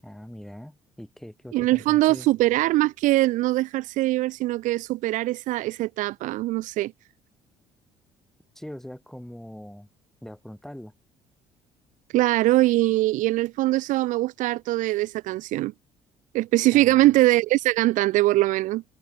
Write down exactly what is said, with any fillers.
Ah, mira. ¿Y qué, qué Y otro en el fondo cantante? superar más que no dejarse llevar, sino que superar esa, esa etapa, no sé. Sí, o sea, como de afrontarla. Claro, y, y en el fondo eso me gusta harto de, de esa canción, Ah, específicamente de esa cantante por lo menos.